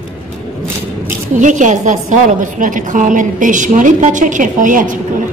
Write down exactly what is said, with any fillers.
یکی از دسته‌ها رو به صورت کامل بشمارید بچه کفایت میکنه.